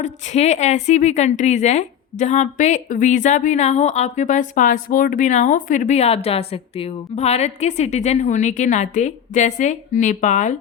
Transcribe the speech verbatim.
और छः ऐसी भी कंट्रीज़ हैं जहाँ पे वीज़ा भी ना हो, आपके पास पासपोर्ट भी ना हो, फिर भी आप जा सकते हो भारत के सिटीजन होने के नाते, जैसे नेपाल,